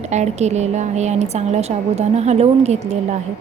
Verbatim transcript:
Add केलेलं आहे आणि चांगला साबुदाणा हलवून घेतलेला आहे.